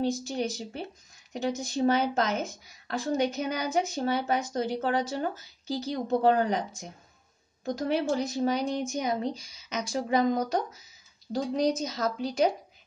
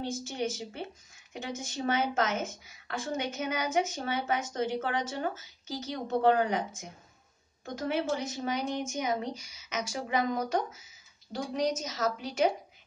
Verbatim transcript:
মিষ্টি রেসিপি, সেটা হচ্ছে সিমাইয়ের পায়েস। আসুন দেখে নেওয়া যাক সিমাইয়ের পায়েস তৈরি করার জন্য কি কি উপকরণ লাগছে। প্রথমেই বলি, সিমাই নিয়েছি আমি একশো গ্রাম মতো, দুধ নিয়েছি হাফ লিটার,